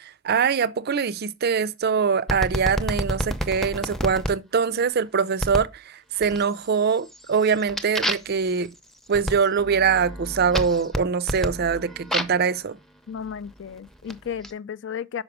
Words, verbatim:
Ay, ¿a poco le dijiste esto a Ariadne y no sé qué y no sé cuánto? Entonces el profesor se enojó, obviamente, de que pues yo lo hubiera acusado o no sé, o sea, de que contara eso. No manches. ¿Y qué? ¿Te empezó de que a